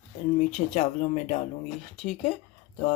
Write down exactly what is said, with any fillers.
मीठे चावलों में डालूँगी, ठीक है। तो